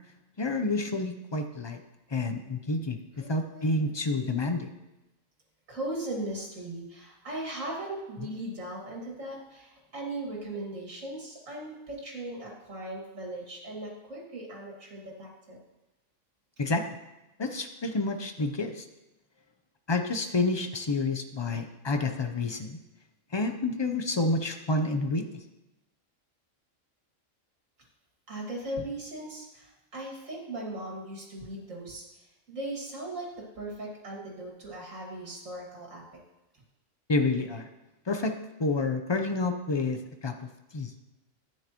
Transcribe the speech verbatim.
They are usually quite light and engaging without being too demanding. Codes and mystery. I haven't really delved into that. Any recommendations? I'm picturing a quiet village and a quirky amateur detective. Exactly. That's pretty much the gist. I just finished a series by Agatha Reason, and they were so much fun and witty. Agatha Reasons? I think my mom used to read those. They sound like the perfect antidote to a heavy historical epic. They really are. Perfect for curling up with a cup of tea.